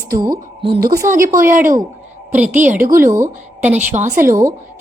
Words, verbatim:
ముందుకు సాగిపోయాడు. ప్రతి అడుగులో తన శ్వాసలో